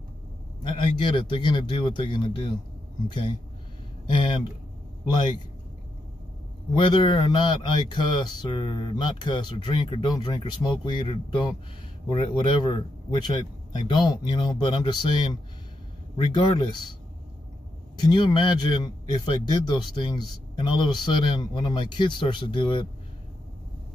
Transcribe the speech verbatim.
I, I get it. They're going to do what they're going to do. Okay? And, like, whether or not I cuss or not cuss or drink or don't drink or smoke weed or don't, or whatever, which I, I don't, you know, but I'm just saying, regardless, can you imagine if I did those things and all of a sudden one of my kids starts to do it,